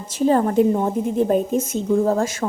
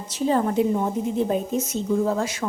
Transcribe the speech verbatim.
ছিল আমাদের ন দিদিদের বাড়িতে শ্রী গুরু বাবার